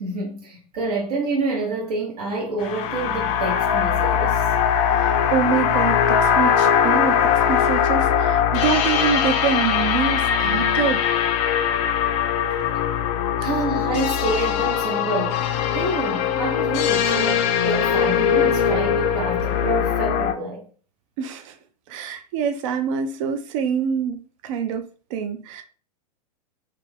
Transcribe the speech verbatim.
Correct. And you know another thing, I overthink the text messages. Oh my god, text message, you know, text messages. Don't even get me started. I swear that symbol. Hey, I was waiting for like five minutes trying to craft the perfect reply. Yes, I'm also same kind of thing.